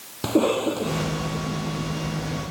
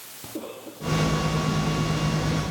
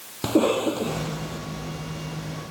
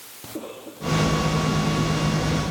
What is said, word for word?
(no speech)